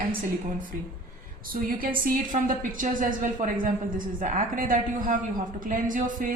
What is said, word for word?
and silicone free. So you can see it from the pictures as well. For example, this is the acne that you have. You have to cleanse your face.